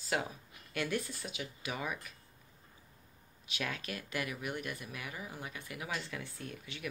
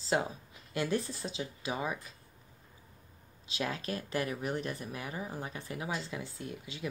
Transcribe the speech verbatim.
So, and this is such a dark jacket that it really doesn't matter. And like I said, nobody's going to see it because you can